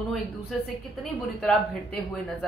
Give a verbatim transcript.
दोनों एक दूसरे से कितनी बुरी तरह भिड़ते हुए नजर